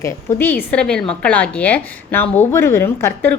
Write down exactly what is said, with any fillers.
புதிய இஸ்ரவேல் மக்களாகிய நாம் ஒவ்வொருவரும் கர்த்தருக்கு